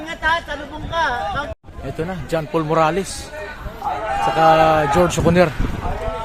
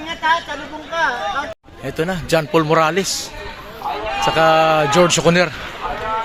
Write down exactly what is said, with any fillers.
Ito na, John Paul Morales. Saka George Conner.